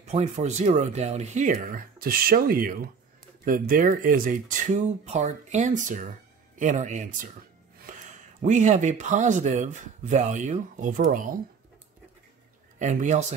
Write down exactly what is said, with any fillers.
point four zero down here to show you that there is a two-part answer in our answer. We have a positive value overall, and we also